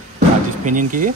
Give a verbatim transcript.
Add this pinion key.